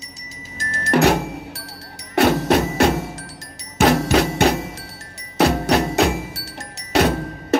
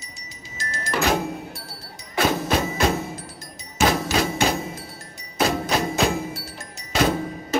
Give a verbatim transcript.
(no speech)